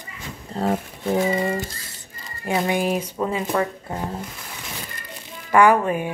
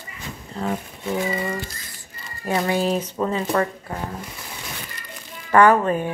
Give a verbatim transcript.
Tapos, ayan, may spoon and fork ka. Towel.